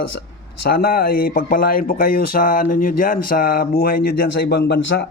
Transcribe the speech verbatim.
Sana ay pagpalain po kayo sa ano nyo dyan, sa buhay nyo dyan sa ibang bansa.